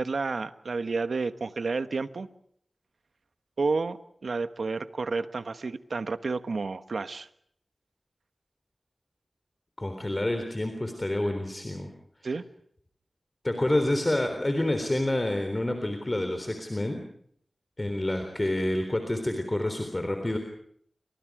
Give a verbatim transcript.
la, la habilidad de congelar el tiempo o la de poder correr tan fácil, tan rápido como Flash. Congelar el tiempo estaría buenísimo. ¿Sí? ¿Te acuerdas de esa? Hay una escena en una película de los X-Men en la que el cuate este que corre súper rápido